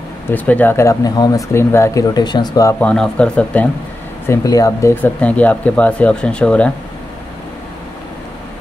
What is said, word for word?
तो इस पर जाकर अपने होम स्क्रीन व की रोटेशंस को आप ऑन ऑफ कर सकते हैं। सिंपली आप देख सकते हैं कि आपके पास ये ऑप्शन शो हो रहा है।